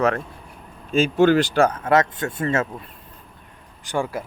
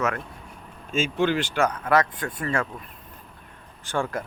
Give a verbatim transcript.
পারে এই পরিবেশটা রাখছে সিঙ্গাপুর সরকার।